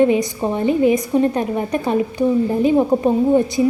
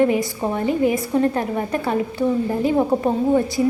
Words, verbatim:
వేసుకోవాలి. వేసుకున్న తర్వాత కలుపుతూ ఉండాలి. ఒక పొంగు వచ్చిన